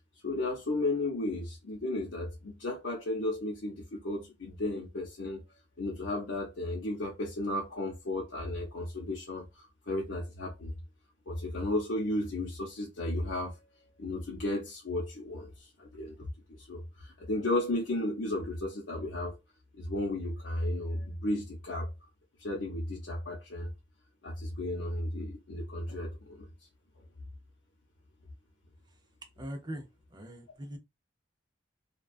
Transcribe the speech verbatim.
So there are so many ways. The thing is that Japa trend just makes it difficult to be there in person, you know, to have that uh, give that personal comfort and uh, consolation for everything that is happening. But you can also use the resources that you have, you know, to get what you want at the end of the day. So I think just making use of the resources that we have is one way you can, you know, bridge the gap, especially with this Japa trend that is going on in the in the country at the moment. I agree. I really